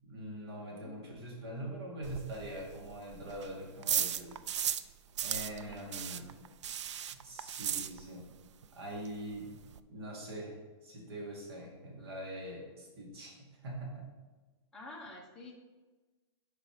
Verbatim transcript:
No mete mucho suspenso, pero pues estaría como dentro de, como dices. Em, sí, sí, sí. Ahí, no sé si te gusta la de Stitch. Ah, Stitch.